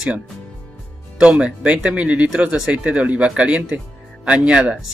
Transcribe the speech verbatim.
Tome veinte mililitros de aceite de oliva caliente. Añada